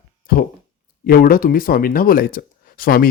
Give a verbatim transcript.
हो, एवढं तुम्ही स्वामींना बोलायचं. स्वामी